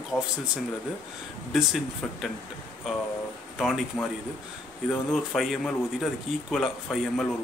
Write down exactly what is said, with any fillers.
cough சில்ஸுங்கிறது disinfectant tonic மாதிரி இது இதை வந்து ஒரு ஃபைவ் எம்எல் ஊற்றிட்டு அதுக்கு ஈக்குவலாக ஃபைவ் எம்எல் ஒரு